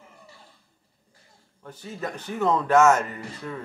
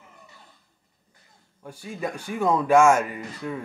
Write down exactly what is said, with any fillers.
Well, she she gonna die, dude. Seriously.